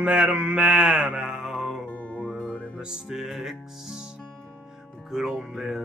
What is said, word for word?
Met a man out in the sticks, good old man.